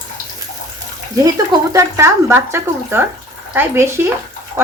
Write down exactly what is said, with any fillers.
যেহেতু কবুতরটা বাচ্চা কবুতর তাই বেশি